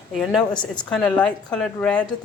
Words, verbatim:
You'll notice it's kind of light coloured red at the